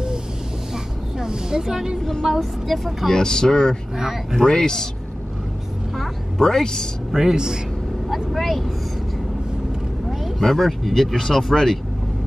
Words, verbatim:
This one is the most difficult. Yes, sir. Yeah. Brace. Huh? Brace. Brace. What's brace? Brace? Remember, you get yourself ready.